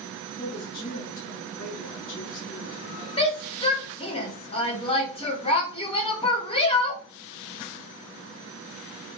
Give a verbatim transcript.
Mister Penis, I'd like to wrap you in a burrito.